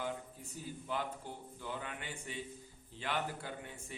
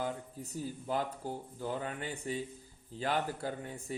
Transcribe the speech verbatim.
बार किसी बात को दोहराने से, याद करने से